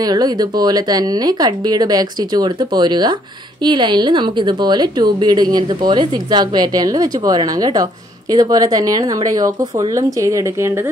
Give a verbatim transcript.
ഉള്ളൂ. ഇതുപോലെ തന്നെ കട്ട് ബീഡ് ബാക്ക് സ്റ്റിച്ച് കൊടുത്ത് പോരുക. ഈ ലൈനിൽ നമുക്ക് ഇതുപോലെ ടു ബീഡ് ഇങ്ങനത്തെ പോലെ സിക്സാഗ് പാറ്റേണിൽ വെച്ച് പോരണം കേട്ടോ. ഇതുപോലെ തന്നെയാണ് നമ്മുടെ യോക്ക് ഫുള്ളും ചെയ്തെടുക്കേണ്ടത്.